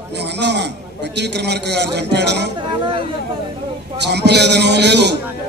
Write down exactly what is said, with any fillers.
మేము అన్నామా బట్టి విక్రమార్క గారు చంపాడనో చంపలేదనో లేదు.